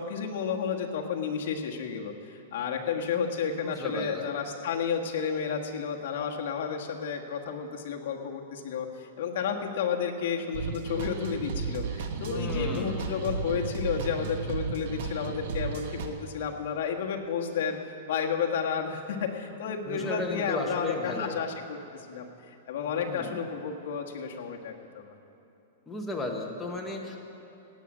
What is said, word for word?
কিছুই মনে হলো যে তখন নিমিষেই শেষ হয়ে গেল। আর একটা বিষয় হচ্ছে এখানে আসলে যারা স্থানীয় ছেলেমেয়েরা ছিল তারাও আসলে আমাদের সাথে কথা বলতেছিল, গল্প করতেছিল এবং তারাও কিন্তু আমাদেরকে সুন্দর, সুন্দর ছবিও তুলে দিচ্ছিল। তো এই যে হুম। মুহূর্ত যখন হয়েছিল যে আমাদের ছবি তুলে দিচ্ছিল, আমাদেরকে এমনকি বলতেছিল আপনারা এইভাবে পোজ দেন বা এইভাবে দাঁড়ান। তো এগুলা বিষয়টা দিয়ে কিন্তু আমরা আসলেই অনেকটা ভালো। হাসাহাসি করতেছিলাম এবং অনেকটা হুম। আসলে উপভোগ্য ছিল সময়টা আরকি তখন। বুঝতে পারলাম। তো মানে